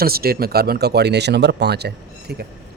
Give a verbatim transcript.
State में carbon का coordination number पाँच है। ठीक है।